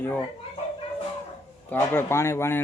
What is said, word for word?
જો તો આપણે પાણી પાણી